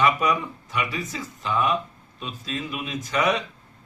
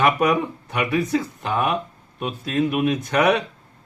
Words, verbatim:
यहाँ पर thirty six था तो तीन दूनी छः